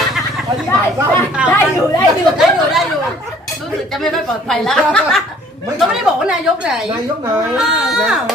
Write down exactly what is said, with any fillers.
ได้อยู่ได้อยู่ได้อยู่ได้อยู่รู้สึกจะไม่ค่อยปลอดภัยแล้วก็ไม่ได้บอกว่านายกไหนนายกไหน